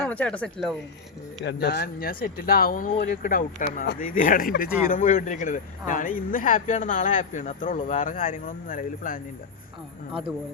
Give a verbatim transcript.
ചേട്ടാ സെറ്റിൽ ആവും. ഞാൻ ഞാൻ സെറ്റിൽഡ് ആവുന്ന പോലെയൊക്കെ ഡൗട്ടാണ്. അത് ഇതാണ് എന്റെ ജീവിതം പോയിക്കൊണ്ടിരിക്കുന്നത്. ഞാൻ ഇന്ന് ഹാപ്പിയാണ്, നാളെ ഹാപ്പിയാണ്, അത്രേ ഉള്ളൂ. വേറെ കാര്യങ്ങളൊന്നും നിലവിൽ പ്ലാൻ ഇല്ല. അതുപോലെ